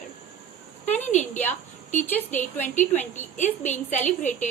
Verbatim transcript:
And in India, Teachers' Day twenty twenty is being celebrated